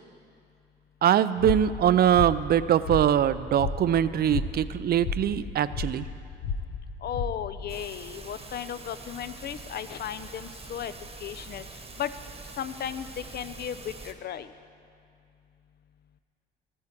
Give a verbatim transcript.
I've been on a bit of a documentary kick lately, actually. Oh, yay. What kind of documentaries? I find them so educational, but sometimes they can be a bit dry.